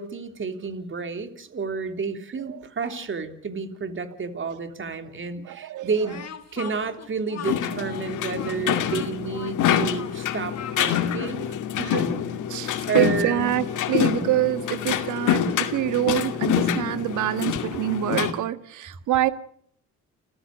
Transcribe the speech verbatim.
guilty taking breaks, or they feel pressured to be productive all the time, and they cannot really determine whether they need to stop working or Exactly, because if you start, if you don't understand the balance between work or why